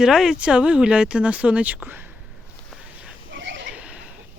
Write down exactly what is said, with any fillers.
Збираються, а ви гуляєте на сонечку.